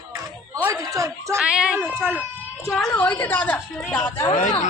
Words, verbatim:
ওই তো চলো চলো চলো চলো ওই তো দাদা দাদা